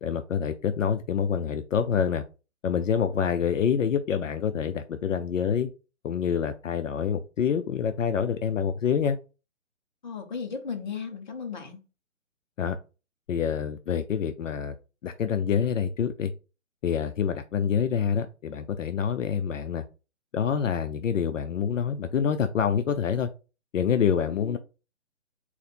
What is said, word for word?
để mà có thể kết nối cái mối quan hệ được tốt hơn nè. Và mình sẽ có một vài gợi ý để giúp cho bạn có thể đặt được cái ranh giới, cũng như là thay đổi một xíu, cũng như là thay đổi được em bạn một xíu nha. Ồ, có gì giúp mình nha, mình cảm ơn bạn. Đó, thì, ờ, về cái việc mà đặt cái ranh giới ở đây trước đi, thì, à, khi mà đặt ranh giới ra đó, thì bạn có thể nói với em bạn nè, đó là những cái điều bạn muốn nói, bạn cứ nói thật lòng nhất có thể thôi, những cái điều bạn muốn nói.